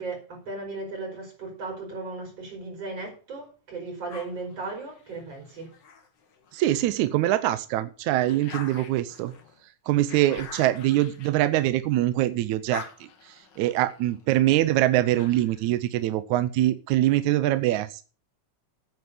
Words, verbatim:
che appena viene teletrasportato trova una specie di zainetto che gli fa da inventario. Che ne pensi? Sì, sì, sì, come la tasca, cioè io intendevo questo, come se, cioè, degli og- dovrebbe avere comunque degli oggetti e ah, mh, per me dovrebbe avere un limite, io ti chiedevo quanti, che limite dovrebbe essere.